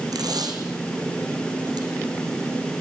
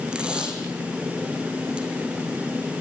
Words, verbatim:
(no speech)